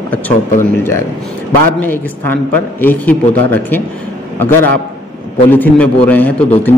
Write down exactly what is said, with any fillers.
अच्छा उत्पादन मिल जाएगा। बाद में एक स्थान पर एक ही पौधा रखें। अगर आप पॉलीथीन में बो रहे हैं तो दो तीन